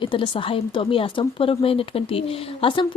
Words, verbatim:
ఇతరుల సహాయంతో మీ అసంపూర్ణమైనటువంటి అసంపూర్ణ